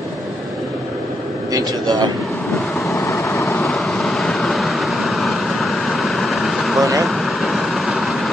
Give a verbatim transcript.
into the burner.